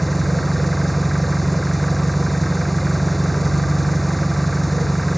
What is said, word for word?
(no speech)